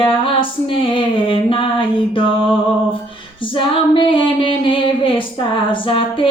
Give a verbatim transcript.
Jasne najdov, za mene nevesta, za te